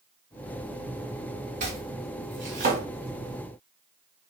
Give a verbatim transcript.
(no speech)